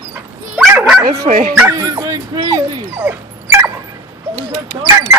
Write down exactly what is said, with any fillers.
This way. You're going crazy. Where's that going?